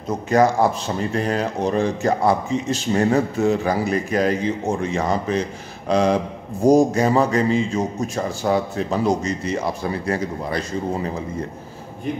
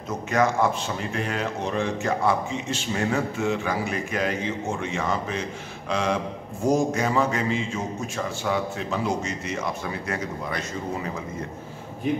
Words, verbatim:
तो क्या आप समझते हैं और क्या आपकी इस मेहनत रंग लेके आएगी और यहाँ पे आ, वो गहमा गहमी जो कुछ अरसा से बंद हो गई थी, आप समझते हैं कि दोबारा शुरू होने वाली है? जी